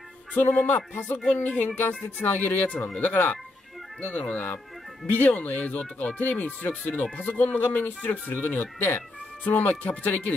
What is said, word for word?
そのままパソコンに変換して繋げるやつなんだよ。だから、なんだろうな、ビデオの映像とかをテレビに出力するのをパソコンの画面に出力することによって、そのままキャプチャできる